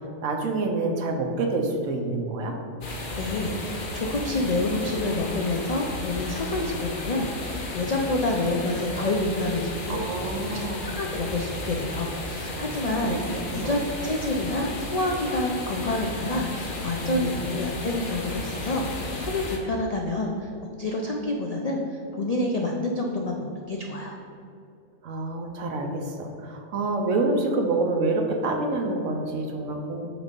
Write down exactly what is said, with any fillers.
나중에는 잘 먹게 될 수도 있는 거야? 네, 조금씩 매운 음식을 먹으면서 몸이 차가워지게 되면 예전보다 매운맛을 덜 느끼는 아, 잘 편하게 먹을 수 있게 돼요. 하지만 유전 체질이나 소화기관 건강에 따라 완전히 관리 안 되는 경우도 있어서 속이 불편하다면 억지로 참기보다는 본인에게 맞는 정도만 먹는 게 좋아요. 아, 잘 알겠어. 아, 매운 음식을 먹으면 왜 이렇게 땀이 나는 건지 정말 궁금해.